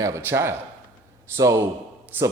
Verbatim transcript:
have a child. So